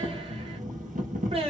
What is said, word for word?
(no speech)